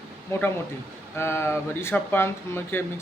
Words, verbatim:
মোটামুটি ঋষভ পান্থকে